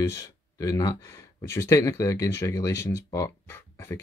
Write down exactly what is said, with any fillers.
doing that, which was technically against regulations, but if it